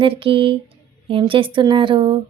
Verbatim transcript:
అందరికీ ఏం చేస్తున్నారు?